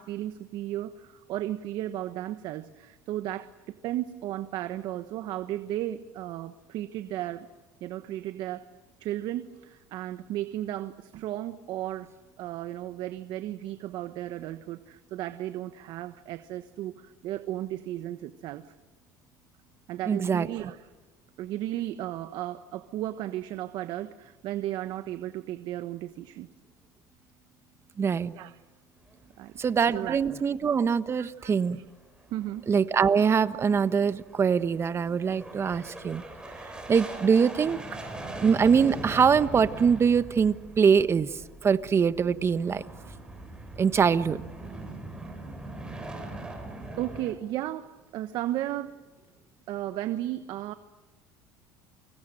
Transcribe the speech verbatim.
feeling superior or inferior about themselves. So that depends on parent also, how did they uh, treated their you know treated their children, and making them strong or uh, you know very very weak about their adulthood, so that they don't have access to their own decisions itself. And that is really Exactly. really uh, a, a poor condition of adult when they are not able to take their own decisions. Right. Right. So that So brings me to another thing. mm-hmm. Like, I have another query that I would like to ask you. Like, do you think, m- I mean, how important do you think play is for creativity in life, in childhood? Okay, yeah, uh, somewhere uh, when we are